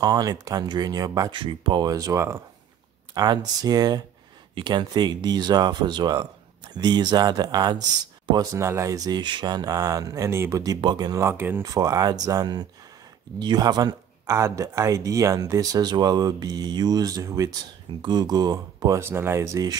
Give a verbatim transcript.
on, it can drain your battery power as well. Ads here, you can take these off as well. These are the ads, personalization and enable debugging login for ads, and you have an ad I D, and this as well will be used with Google personalization.